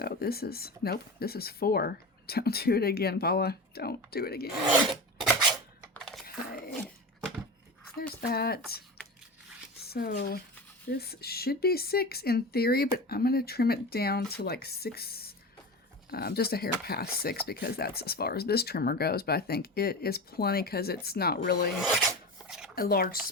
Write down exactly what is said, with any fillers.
So this is, nope, this is four. Don't do it again, Paula. Don't do it again. Okay. There's that. So this should be six in theory, but I'm going to trim it down to like six, um, just a hair past six, because that's as far as this trimmer goes. But I think it is plenty because it's not really a large